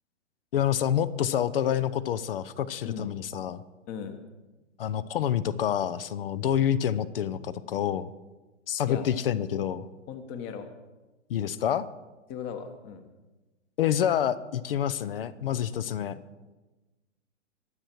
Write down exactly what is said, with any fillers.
いや、あのさ、もっとさ、お互いのことをさ、深く知るためうん。にさ、うん。あの、好みとか、その、どういう意見を持ってるのかとかを探っていきいや、たいんだけど、本当にやろう。いいですか？必要だわ。うん。え、じゃあ、いきますね。まず一つ目。